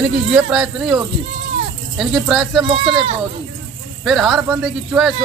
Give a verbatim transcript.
इनकी ये प्राइस नहीं होगी, इनकी प्राइस से मुख्तलिफ होगी। फिर हर बंदे की चॉइस